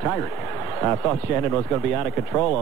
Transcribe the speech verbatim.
tired. I thought Shannon was going to be out of control.